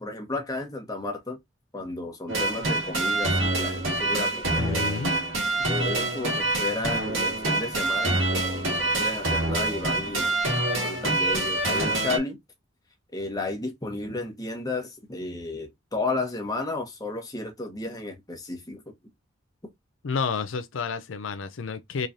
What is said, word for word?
Por ejemplo, acá en Santa Marta, cuando son temas de comida, de la gente llega a comer, ellos como que esperan el fin de semana, no quieren hacer nada y van y disfrutan de ellos. Ahí en Cali, eh, ¿la hay disponible en tiendas eh, toda la semana o solo ciertos días en específico? No, eso es toda la semana, sino que